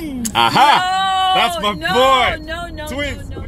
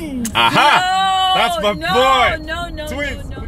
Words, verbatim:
Aha! No, That's my no, boy. No, no, Twins. No, no.